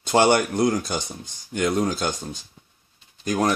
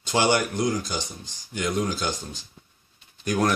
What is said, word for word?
Twilight Luna Customs. Yeah, Luna Customs. He wanted